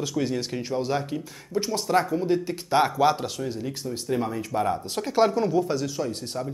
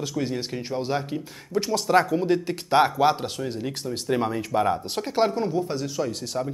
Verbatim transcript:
outras coisinhas que a gente vai usar aqui. Vou te mostrar como detectar quatro ações ali que estão extremamente baratas. Só que é claro que eu não vou fazer só isso, vocês sabem